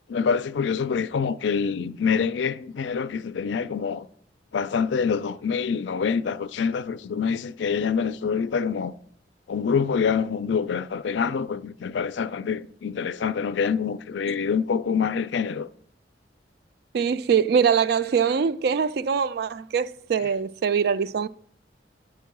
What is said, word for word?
Me parece curioso porque es como que el merengue, un género que se tenía como bastante de los dos mil noventa ochenta, pero si tú me dices que hay allá en Venezuela ahorita como un grupo, digamos, un dúo que la está pegando, pues me parece bastante interesante, ¿no? Que hayan como que revivido un poco más el género. Sí, sí. Mira, la canción que es así como más que se, se viralizó